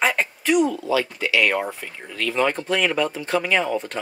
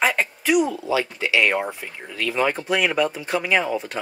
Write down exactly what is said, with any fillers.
I, I do like the A R figures, even though I complain about them coming out all the time.